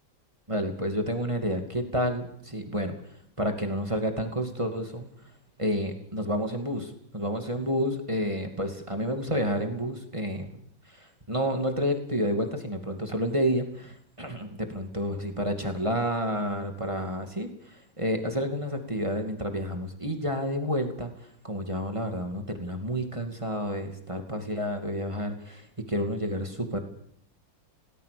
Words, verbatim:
Vale, pues yo tengo una idea. ¿Qué tal? Sí, bueno, para que no nos salga tan costoso, eh, nos vamos en bus. Nos vamos en bus, eh, pues a mí me gusta viajar en bus, eh, no, no el trayecto ida y de vuelta, sino de pronto solo el de día. De pronto, sí, para charlar, para, sí, eh, hacer algunas actividades mientras viajamos. Y ya de vuelta, como ya la verdad uno termina muy cansado de estar paseando, de viajar, y quiere uno llegar súper